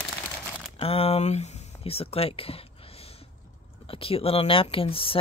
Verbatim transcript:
Um, these look like a cute little napkin set.